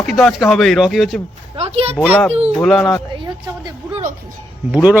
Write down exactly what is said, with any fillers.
Rocky তো আজকে হবেই। রকি হচ্ছে ভোলা ভোলা না, এই হচ্ছে আমাদের বুড়ো রকি। বুড়ো